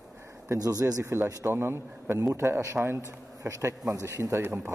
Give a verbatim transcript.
Denn so sehr sie vielleicht donnern, wenn Mutter erscheint, versteckt man sich hinter ihrem